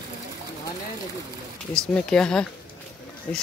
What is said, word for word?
इसमें क्या है?